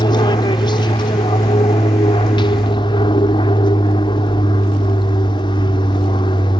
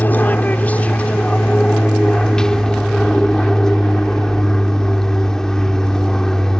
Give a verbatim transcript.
(no speech)